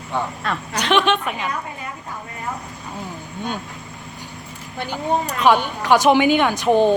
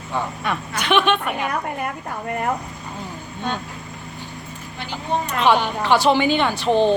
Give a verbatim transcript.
อ้าวไปแล้วไปแล้วพี่เต๋าไปแล้ววันนี้ง่วงมาขอขอโชว์ไม่นี่ก่อนโชว์